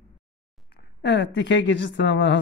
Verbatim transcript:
Evet, dikey geçiş sınavına